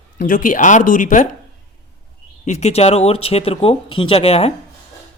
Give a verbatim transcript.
जो कि आर दूरी पर इसके चारों ओर क्षेत्र को खींचा गया है।